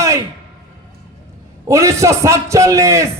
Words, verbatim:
উনিশশো সাতচল্লিশ